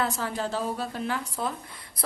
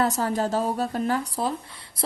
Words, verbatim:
आसान ज़्यादा होगा करना सॉल्व। सो